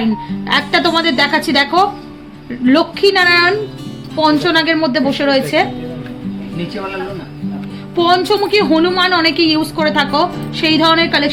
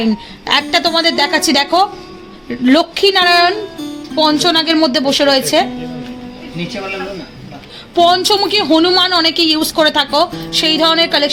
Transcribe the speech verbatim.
একটা তোমাদের দেখাচ্ছি, দেখো লক্ষ্মী নারায়ণ পঞ্চনাগের মধ্যে বসে রয়েছে। পঞ্চমুখী হনুমান অনেকে ইউজ করে থাকো, সেই ধরনের কালেকশন